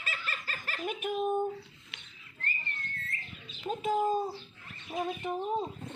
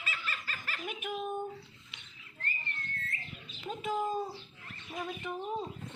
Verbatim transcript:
Mitu. Mitu. Ya, Mitu.